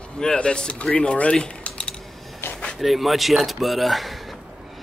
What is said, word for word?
Yeah, that's the green already. It ain't much yet, but uh,